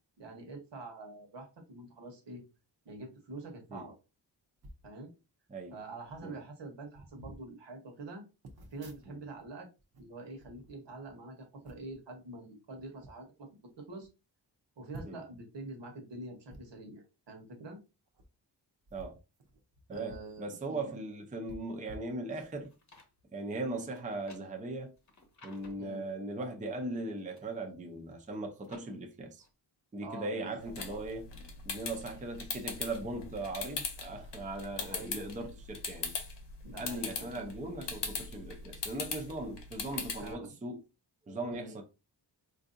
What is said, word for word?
يعني ادفع براحتك وانت خلاص ايه يعني جبت فلوسك ادفعها، فاهم؟ ايوه فعلى حسب حسب البنك، حسب برضه الحاجات وكده. في ناس بتحب تعلقك اللي هو ايه خليك ايه تعلق معانا كده فتره ايه لحد ما الكارد يخلص او حاجه تخلص تخلص، وفي ناس لا بتنجز معاك الدنيا بشكل سريع يعني، فاهم الفكره؟ اه تمام. آه بس هو في ال... في الم... يعني من الاخر، يعني هي نصيحه ذهبيه ان ان الواحد يقلل الاعتماد على الديون عشان ما تخاطرش بالافلاس. دي كده اه ايه، عارف انت اللي هو ايه، دي نصيحه كده تتكتب كده ببونت عريض على اداره الشركه يعني. ده قلل حقيقي. الاعتماد على الديون عشان ما تخاطرش بالافلاس، لانك مش ضامن مش ضامن تطورات فعلا السوق، مش ضامن يحصل